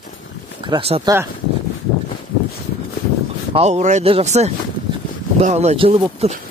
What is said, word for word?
Красота. Ауа райы да жақсы. Бағана жылы болып тұр.